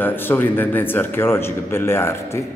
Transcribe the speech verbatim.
Sovrintendenza Archeologica e Belle Arti